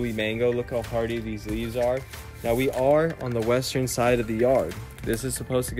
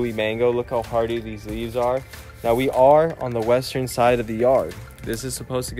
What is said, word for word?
mango. Look how hardy these leaves are. Now we are on the western side of the yard. This is supposed to get